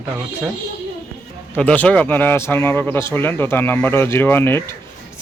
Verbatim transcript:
এটা হচ্ছে। তো দর্শক আপনারা সালমা আপার কথা শুনলেন, তো তার নাম্বারটা জিরো ওয়ান এইট